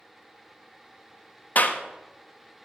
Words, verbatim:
(no speech)